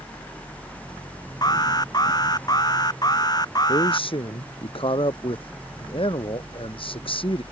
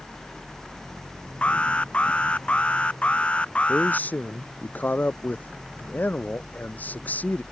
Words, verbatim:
Very soon he caught up with the animal and succeeded.